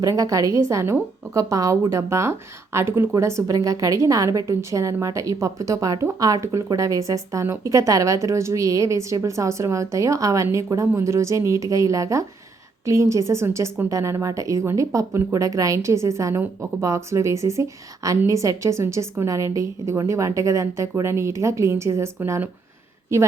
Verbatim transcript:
శుభ్రంగా కడిగేసాను. ఒక పావు డబ్బా అటుకులు కూడా శుభ్రంగా కడిగి నానబెట్టి ఉంచాను అనమాట. ఈ పప్పుతో పాటు ఆ అటుకులు కూడా వేసేస్తాను. ఇక తర్వాత రోజు ఏ వెజిటేబుల్స్ అవసరం అవుతాయో అవన్నీ కూడా ముందు రోజే నీట్గా ఇలాగా క్లీన్ చేసేసి ఉంచేసుకుంటాను అనమాట. ఇదిగోండి పప్పును కూడా గ్రైండ్ చేసేసాను. ఒక బాక్స్లో వేసేసి అన్నీ సెట్ చేసి ఉంచేసుకున్నానండి. ఇదిగోండి వంటగది అంతా కూడా నీట్గా క్లీన్ చేసేసుకున్నాను.